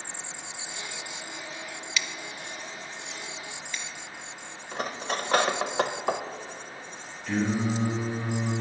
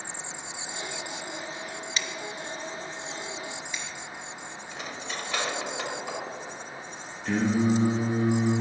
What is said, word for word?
Do